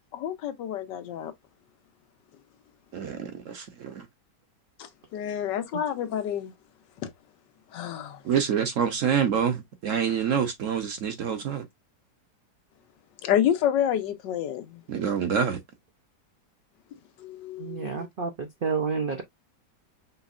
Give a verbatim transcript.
Who paperwork got dropped? Yeah, that's why everybody. Listen, that's what I'm saying, bro. Y'all ain't even know Storm was a snitch the whole time. Are you for real or are you playing? Nigga, on God. Yeah, I caught the tail end of it.